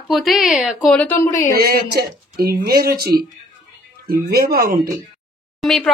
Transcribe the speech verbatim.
కాకపోతే కోలతో కూడా ఇవే రుచి, ఇవే బాగుంటాయి. మీ